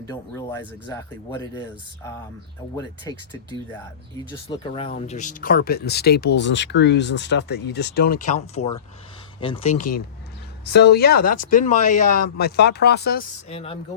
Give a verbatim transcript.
don't realize exactly what it is, um, and what it takes to do that. You just look around, just carpet and staples and screws and stuff that you just don't account for in thinking. So yeah, that's been my uh, my thought process, and I'm going